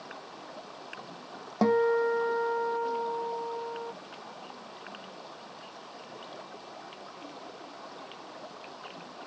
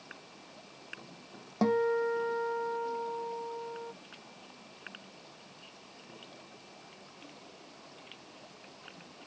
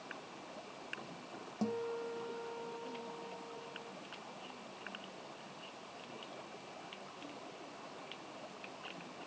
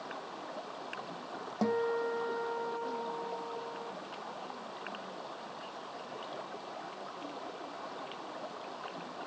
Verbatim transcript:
(no speech)